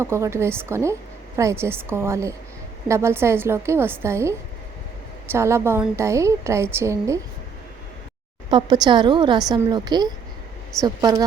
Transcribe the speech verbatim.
ఒక్కొక్కటి వేసుకొని ఫ్రై చేసుకోవాలి. డబల్ సైజులోకి వస్తాయి, చాలా బాగుంటాయి, ట్రై చేయండి. పప్పుచారు రసంలోకి సూపర్గా